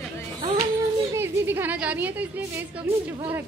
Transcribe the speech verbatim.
हम दीदी दिखाना चाह रही है तो इसलिए फेस को अपनी छुपा रखा।